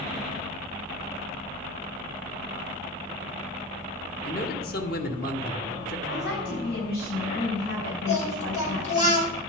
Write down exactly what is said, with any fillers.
I noted some women among them. J- They like to be in the shine and have adventures like that too.